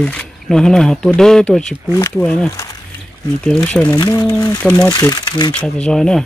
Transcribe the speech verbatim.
nó nó tôi đế tôi chỉ bú tôi nè vì thế lúc sau nó mới có món thịt mình xài rồi nè